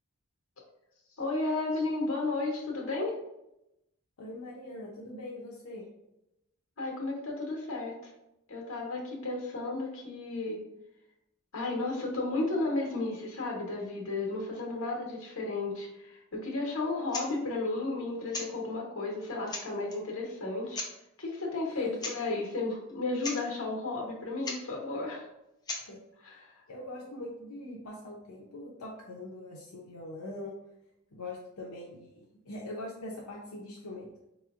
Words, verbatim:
Oi, Evelyn, boa noite, tudo bem? Oi, Mariana, tudo bem e você? Ai, comigo tá tudo certo. Eu tava aqui pensando que. Ai, nossa, eu tô muito na mesmice, sabe, da vida, não fazendo nada de diferente. Eu queria achar um hobby pra mim, me entreter com alguma coisa, sei lá, ficar mais interessante. O que que você tem feito por aí? Você me ajuda a achar um hobby pra mim, por favor? Eu gosto muito de passar o tempo tocando assim violão. Gosto também de, eu gosto dessa parte assim, de instrumento.